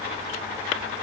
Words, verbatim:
(no speech)